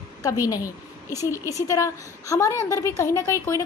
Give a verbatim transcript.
कभी नहीं। इसी इसी तरह हमारे अंदर भी कहीं ना कहीं कोई ना